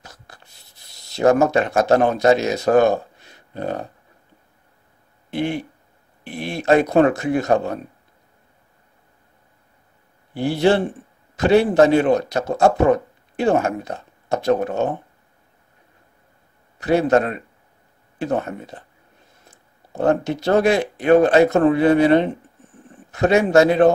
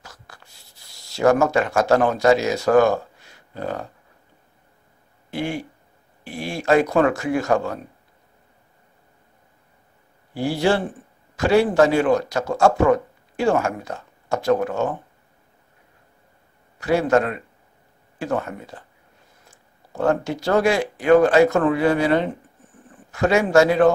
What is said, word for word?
시간막대를 갖다 놓은 자리에서 어, 이, 이 아이콘을 클릭하면 이전 프레임 단위로 자꾸 앞으로 이동합니다. 앞쪽으로 프레임 단위를 이동합니다. 그 다음 뒤쪽에 이 아이콘을 누르면은 프레임 단위로